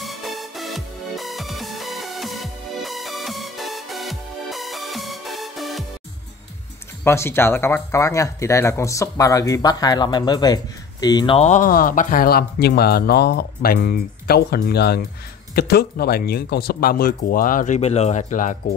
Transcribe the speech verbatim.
Vâng, xin chào tất cả các bác các bác nha. Thì đây là con sub Baragi Bass hai mươi lăm em mới về. Thì nó Bass hai mươi lăm nhưng mà nó bằng cấu hình kích thước nó bằng những con sub ba mươi của Rebel hoặc là của